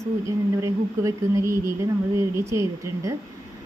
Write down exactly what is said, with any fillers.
എന്താ പറയുക ഹുക്ക് വെക്കുന്ന രീതിയിൽ നമ്മൾ വീഡിയോ ചെയ്തിട്ടുണ്ട്.